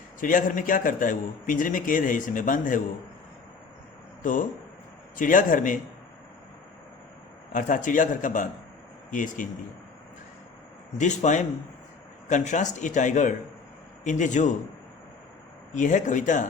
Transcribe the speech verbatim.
चिड़ियाघर में क्या करता है वो? पिंजरे में कैद है, इसमें बंद है वो। तो चिड़ियाघर में अर्थात चिड़ियाघर का बाग, ये इसकी हिंदी है। This poem contrast A tiger in the zoo, यह कविता